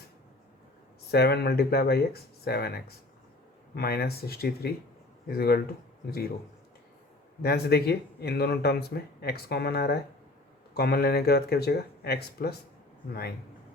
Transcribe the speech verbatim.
seven multiplied by x, seven x minus sixty-three is equal to zero. ध्यान से देखिए इन दोनों टर्म्स में x कॉमन आ रहा है, कॉमन लेने के बाद क्या बचेगा x प्लस नाइन।